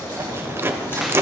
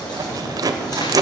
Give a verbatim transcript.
(no speech)